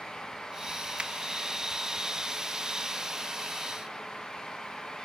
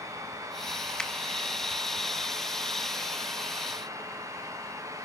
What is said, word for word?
(no speech)